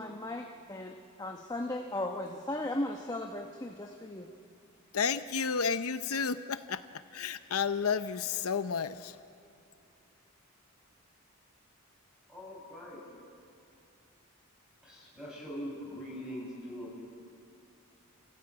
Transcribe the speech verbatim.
my mic, and on Sunday, or was it Sunday? I'm going to celebrate too, just for you. Thank you, and you too. I love you so much. All right. Special greetings to